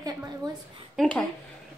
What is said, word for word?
Get my voice back. Okay.